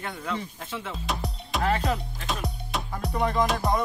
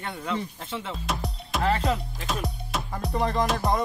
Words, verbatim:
ঠিক আছে যাও অ্যাকশন দাও অ্যাকশন অ্যাকশন আমি তোমাকে অনেক ভালো